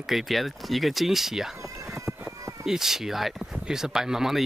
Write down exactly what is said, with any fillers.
给别的一个惊喜啊！一起来就是白茫茫的。